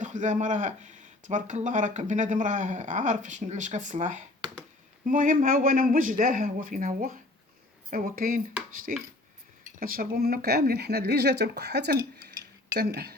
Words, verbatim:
تاخذ زعما راه تبارك الله راه بنادم راه عارف شنو علاش كتصلاح. المهم ها هو انا موجده، ها هو فين هو ها هو كاين، شتي كنشربوا منه كاملين حنا اللي جات الكحه تن